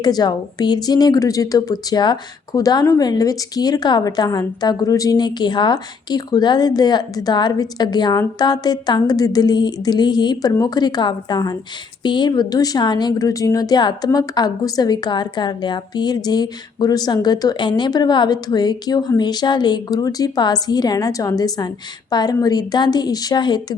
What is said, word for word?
ਜਾਓ। ਪੀਰ ਜੀ ਨੇ ਗੁਰੂ ਜੀ ਤੋਂ ਪੁੱਛਿਆ, ਖੁਦਾ ਨੂੰ ਮਿਲਣ ਵਿੱਚ ਕੀ ਰੁਕਾਵਟਾਂ ਹਨ? ਤਾਂ ਗੁਰੂ ਜੀ ਨੇ ਕਿਹਾ ਕਿ ਖੁਦਾ ਦੇ ਦੀਦਾਰ ਵਿੱਚ ਅਗਿਆਨਤਾ ਅਤੇ ਤੰਗ ਦਿਲੀ ਦਿਲੀ ਹੀ ਪ੍ਰਮੁੱਖ ਰੁਕਾਵਟਾਂ ਹਨ। ਪੀਰ ਬੁੱਧੂ ਸ਼ਾਹ ਨੇ ਗੁਰੂ ਜੀ ਨੂੰ ਅਧਿਆਤਮਕ ਆਗੂ ਸਵੀਕਾਰ ਕਰ ਲਿਆ। ਪੀਰ ਜੀ ਗੁਰੂ ਸੰਗਤ ਤੋਂ ਇੰਨੇ ਪ੍ਰਭਾਵਿਤ ਹੋਏ ਕਿ ਉਹ ਹਮੇਸ਼ਾ ਲਈ ਗੁਰੂ ਜੀ ਪਾਸ ਹੀ ਰਹਿਣਾ ਚਾਹੁੰਦੇ ਸਨ, ਪਰ ਮੁਰੀਦਾਂ ਦੀ ਇੱਛਾ ਹਿੱਤ